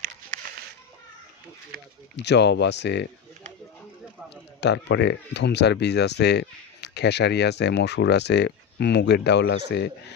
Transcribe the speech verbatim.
job আছে, তারপরে ধুমসার বীজ আছে, খেসারি আছে, মসুর আছে, মুগের ডাউল আছে,